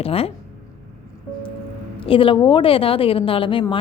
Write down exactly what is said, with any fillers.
இதில் ஓடு ஏதாவது இருந்தாலுமே